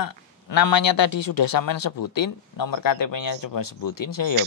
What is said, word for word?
namanya tadi sudah sampean sebutin, nomor K T P-nya coba sebutin, saya ya